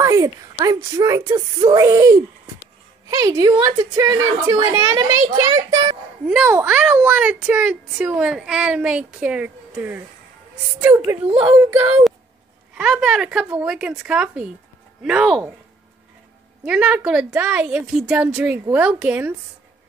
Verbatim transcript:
quiet! I'm trying to sleep! Hey, do you want to turn into an anime character? No, I don't want to turn to an anime character. Stupid logo! How about a cup of Wickens coffee? No! You're not gonna die if you don't drink Wilkins.